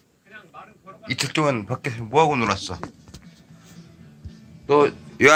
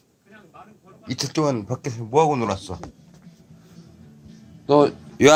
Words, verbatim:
이틀 동안 밖에서 뭐하고 놀았어? 너